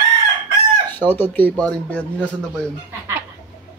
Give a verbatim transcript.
Shoutout kay paring Bea. Nasaan na ba yun?